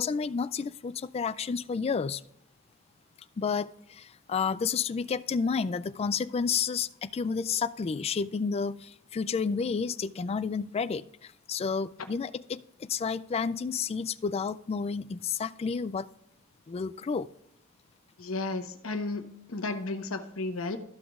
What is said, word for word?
person might not see the fruits of their actions for years, but uh, this is to be kept in mind that the consequences accumulate subtly, shaping the future in ways they cannot even predict. So, you know, it, it, it's like planting seeds without knowing exactly what will grow. Yes, and that brings up free will.